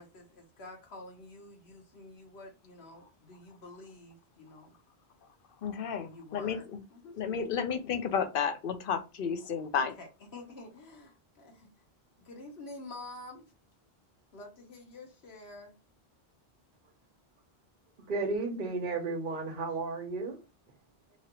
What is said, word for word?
Is, is God calling you, using you? What, you know, do you believe, you know? Okay, you let me, let me, let me think about that. We'll talk to you soon. Bye. Okay. Good evening, Mom. Love to hear your share. Good evening, everyone. How are you?